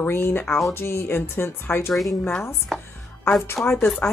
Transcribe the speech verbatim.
Marine Algae Intense Hydrating Mask. I've tried this. I